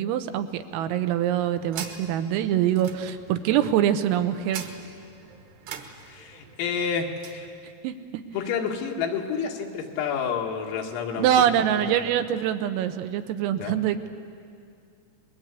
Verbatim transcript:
vivos, aunque ahora que lo veo de más grande, yo digo, ¿por qué lujuria es una mujer? Eh, porque la lujuria, la lujuria siempre está relacionada con la mujer. No, no, no, no, yo, yo no estoy preguntando eso, yo estoy preguntando... ¿Ya?